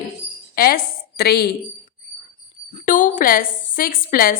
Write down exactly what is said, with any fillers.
S three. two plus six plus